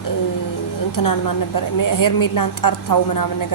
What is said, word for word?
እንትናን ማን ነበር ሄርሜላን ጠርታው ምናምን ነገር